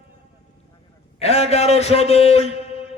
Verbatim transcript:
এগারোশো দুই